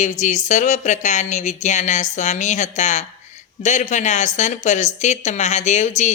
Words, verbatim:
દેવજી સર્વ પ્રકારની વિદ્યાના સ્વામી હતા. દર્ભના આસન પર સ્થિત મહાદેવજી